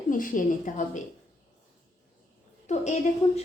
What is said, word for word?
মিশিয়ে নিতে হবে। তো এই দেখুন